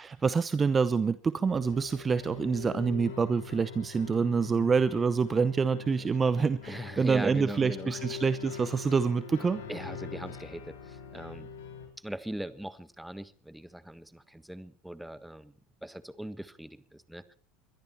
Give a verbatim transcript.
Was hast du denn da so mitbekommen? Also, bist du vielleicht auch in dieser Anime-Bubble vielleicht 'n bisschen drin? So Reddit oder so brennt ja natürlich immer, wenn wenn da 'n Ja, Ende genau, vielleicht genau. bisschen schlecht ist. Was hast du da so mitbekommen? Ja, also, die haben's gehatet. Ähm, oder viele mochen's gar nicht, weil die gesagt haben, das macht keinen Sinn oder, ähm, weil's halt so unbefriedigend ist, ne?